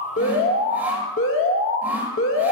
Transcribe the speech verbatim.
(no speech)